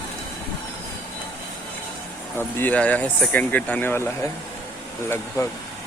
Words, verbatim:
अब ये आया है, सेकंड गेट आने वाला है लगभग